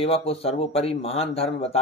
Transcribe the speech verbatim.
सेवा को सर्वोपरि महान धर्म बता